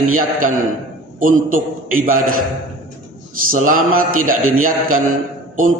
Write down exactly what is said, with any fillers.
Diniatkan untuk ibadah, selama tidak diniatkan untuk